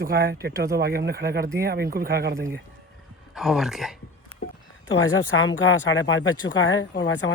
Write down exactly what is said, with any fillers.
चुका है ट्रैक्टर, तो आगे हमने खड़ा कर दिए, अब इनको भी खड़ा कर देंगे हवा भर के। तो भाई साहब शाम का साढ़े पाँच बज चुका है और भाई साहब